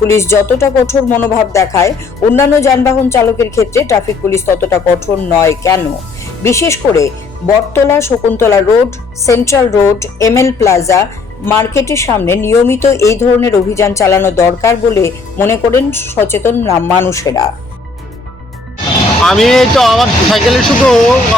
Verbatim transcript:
Police যতটা কঠোর মনোভাব দেখায় অন্যান্য যানবাহন চালকের ক্ষেত্রে ট্রাফিক পুলিশ ততটা কঠোর নয় কেন? বিশেষ করে বটতলা, Shakuntala road, central road, ML plaza, মার্কেটের সামনে নিয়মিত এই ধরনের অভিযান চালানো দরকার বলে মনে করেন সচেতন মানুষেরা। আমি তো আমার সাইকেলে শুধু